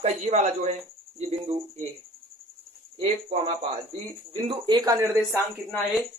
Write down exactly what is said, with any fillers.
आपका ये वाला जो है ये बिंदु ए है, एक कॉमा पांच। बिंदु ए का निर्देशांक कितना है